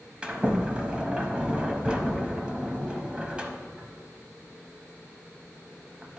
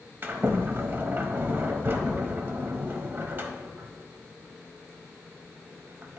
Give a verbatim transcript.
(no speech)